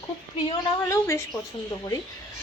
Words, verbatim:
খুব প্রিয় না হলেও বেশ পছন্দ করি।